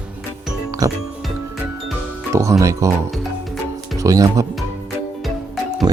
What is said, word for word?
ครับโต๊ะข้างในก็สวยงามครับ